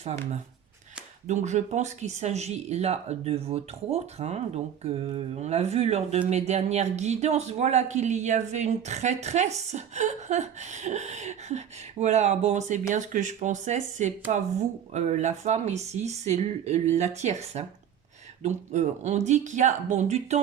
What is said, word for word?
femme. Donc je pense qu'il s'agit là de votre autre, hein. Donc euh, on l'a vu lors de mes dernières guidances, voilà qu'il y avait une traîtresse. Voilà, bon, c'est bien ce que je pensais, c'est pas vous euh, la femme ici, c'est la tierce, hein. Donc euh, on dit qu'il y a bon du temps